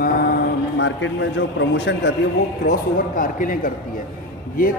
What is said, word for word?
Market में जो promotion करती है वो क्रॉस ओवर कार के लिए करती है। ये